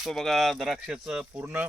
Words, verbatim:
तो बघा द्राक्षाचं पूर्ण